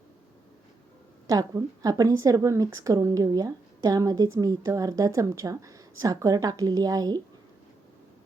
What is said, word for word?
टाकून आपण हे सर्व मिक्स करून घेऊया. त्यामध्येच मी इथं अर्धा चमचा साखर टाकलेली आहे.